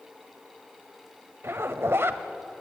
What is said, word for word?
(no speech)